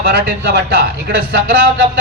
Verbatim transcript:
मराठ्यांचा वाटा इकडे संग्राम